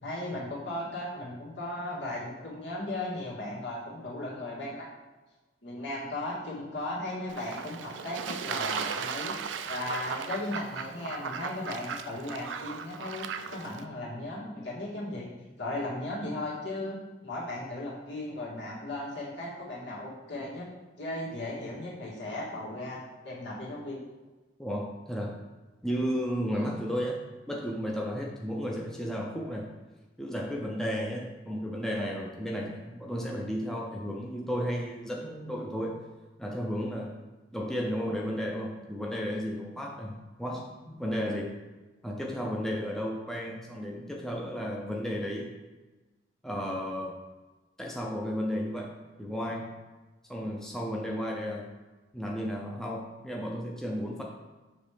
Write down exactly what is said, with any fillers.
Đây mình cũng có kết mình cũng có vài chung nhóm với nhiều bạn rồi, cũng đủ loại người bên Bắc miền Nam có, Trung có, thấy mấy bạn cũng hợp tác rất là mấy. Và đối với ngành này nha, mình thấy mấy bạn tự làm team nó có có hẳn là làm nhóm, mình cảm giác giống gì, gọi là làm nhóm vậy thôi, chứ mỗi bạn tự lập riêng rồi nạp lên xem cách có bạn nào ok nhất với dễ hiểu nhất thì sẽ bầu ra đem nộp cho giáo viên. Ủa, thật à? Như ngoài Bắc chúng tôi ấy, bất cứ một bài tập nào hết thì mỗi người sẽ phải chia ra một khúc này. Ví dụ giải quyết vấn đề nhé, có một cái vấn đề này ở cái bên này bọn tôi sẽ phải đi theo cái hướng như tôi hay dẫn đội của tôi ấy, là theo hướng là đầu tiên nếu mà đấy vấn đề đúng không? Thì vấn đề là gì? Có what này, what vấn đề là gì? À, tiếp theo vấn đề ở đâu? Where, xong đến tiếp theo nữa là vấn đề đấy ờ, tại sao có cái vấn đề như vậy thì why, xong rồi sau vấn đề why đây là làm như nào, how, nghĩa là bọn tôi sẽ chia bốn phần.